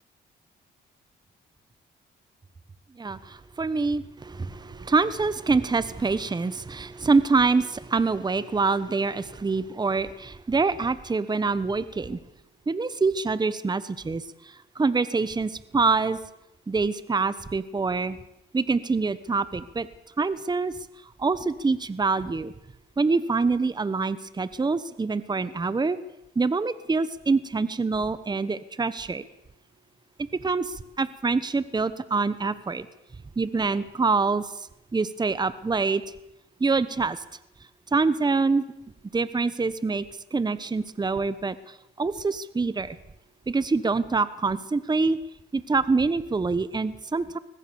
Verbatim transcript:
Yeah, for me, time zones can test patience. Sometimes I'm awake while they're asleep, or they're active when I'm working. We miss each other's messages. Conversations pause, days pass before we continue a topic, but time zones also teach value. When we finally align schedules, even for an hour, the moment feels intentional and treasured. It becomes a friendship built on effort. You plan calls, you stay up late, you adjust. Time zone differences makes connections slower but also sweeter because you don't talk constantly, you talk meaningfully and sometimes